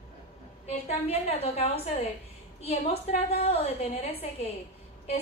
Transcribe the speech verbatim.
Él también le ha tocado ceder. Y hemos tratado de tener ese que